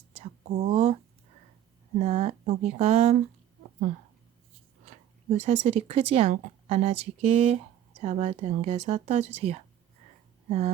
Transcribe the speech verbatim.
잡고 하나 여기가 음, 요 사슬이 크지 않, 않아지게 잡아당겨서 떠주세요. 하나